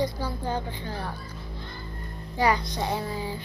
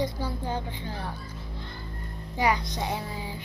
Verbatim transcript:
jest mam dla ja se